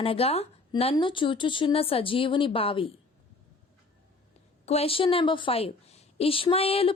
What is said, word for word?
అనగా నన్ను చూచుచున్న సజీవుని బావి. Question number five. ఇష్మాయేలు